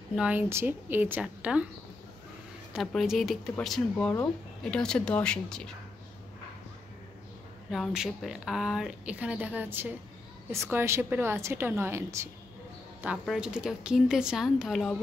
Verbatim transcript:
নয় ইঞ্চির এই চারটা। তারপরে যেই দেখতে পাচ্ছেন বড়, এটা হচ্ছে দশ ইঞ্চির রাউন্ড শেপের। আর এখানে দেখা যাচ্ছে স্কোয়ার শেপেরও আছে, এটা নয় ইঞ্চি। তো আপনারা যদি কেউ কিনতে চান তাহলে